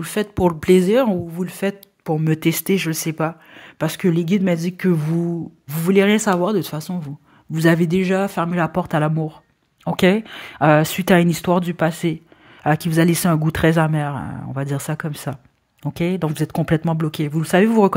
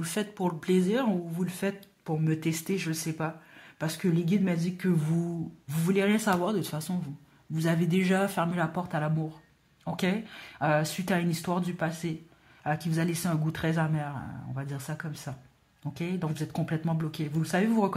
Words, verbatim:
Vous le faites pour le plaisir ou vous le faites pour me tester, je ne sais pas. Parce que les guides m'ont dit que vous vous voulez rien savoir de toute façon, vous. Vous avez déjà fermé la porte à l'amour, ok? euh, Suite à une histoire du passé euh, qui vous a laissé un goût très amer, hein, on va dire ça comme ça, ok? Donc vous êtes complètement bloqué. Vous le savez, vous reconnaissez.